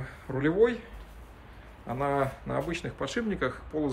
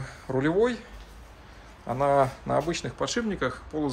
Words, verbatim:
рулевой, она на обычных подшипниках полу